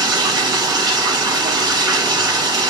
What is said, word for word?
(no speech)